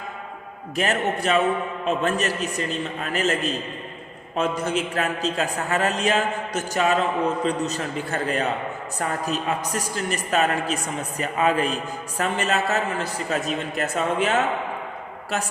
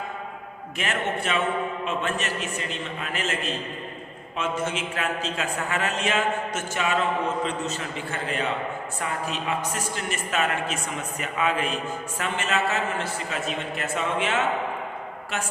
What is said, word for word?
गैर उपजाऊ और बंजर की श्रेणी में आने लगी। औद्योगिक क्रांति का सहारा लिया तो चारों ओर प्रदूषण बिखर गया, साथ ही अपशिष्ट निस्तारण की समस्या आ गई। सब मिलाकर मनुष्य का जीवन कैसा हो गया?